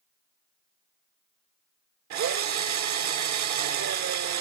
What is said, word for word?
(no speech)